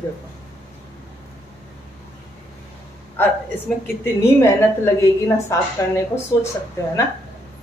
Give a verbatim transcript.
देखो और इसमें कितनी मेहनत लगेगी ना साफ करने को, सोच सकते हो है ना।